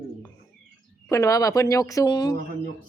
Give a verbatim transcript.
เพิ่นว่าว่าเพิ่นยกสูงเพิ่นยก